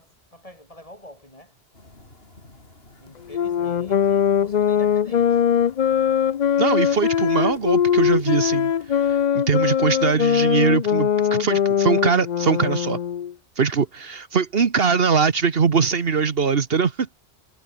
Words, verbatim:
pra, pegar, pra levar o golpe, né? Infelizmente, não consigo nem defender. Não, e foi tipo o maior golpe que eu já vi, assim, em termos de quantidade de dinheiro. Foi tipo, foi um cara, foi um cara só. Foi tipo, foi um cara lá, tiver que roubou cem milhões de dólares, entendeu?